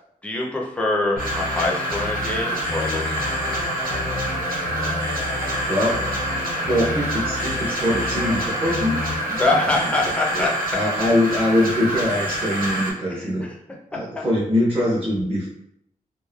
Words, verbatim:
Do you prefer a high-scoring game or a low? Well, well, if it's, if it's for the team proposing, I, I, would, I would prefer high-scoring because, you know, for the neutrals it would be